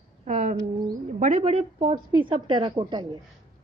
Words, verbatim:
बड़े बड़े पॉट्स भी सब टेराकोटा ही हैं।